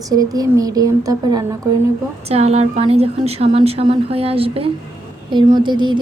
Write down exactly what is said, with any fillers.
ছেড়ে দিয়ে মিডিয়াম তাপে রান্না করে নেব। চাল আর পানি যখন সমান সমান হয়ে আসবে এর মধ্যে দিয়ে